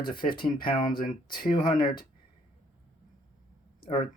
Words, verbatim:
of fifteen pounds and two hundred or